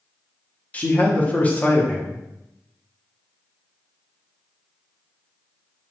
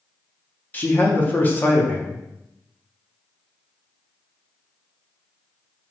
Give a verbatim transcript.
She had the first sight of him.